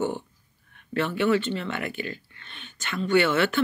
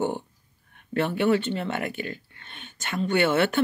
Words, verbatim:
받고 명령을 주며 말하기를 장부의 어엿한